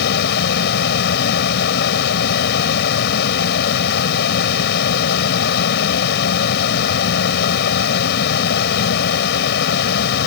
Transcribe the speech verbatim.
(no speech)